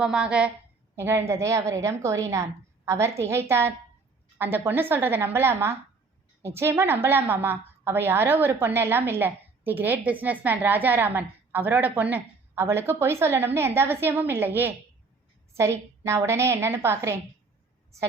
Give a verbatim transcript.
நிகழ்ந்ததை அவரிடம் கூறினான். அவர் திகைத்தார். அந்த பொண்ணு சொல்றதை நம்பலாமா? நிச்சயமா நம்பலாமாமா. அவ யாரோ ஒரு பொண்ணெல்லாம் இல்லை, தி கிரேட் பிஸ்னஸ்மேன் ராஜாராமன், அவரோட பொண்ணு. அவளுக்கு பொய் சொல்லணும்னு எந்த அவசியமும் இல்லையே. சரி, நான் உடனே என்னன்னு பார்க்குறேன்.